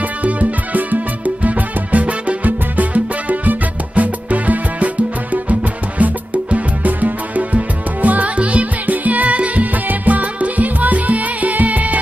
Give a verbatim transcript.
(no speech)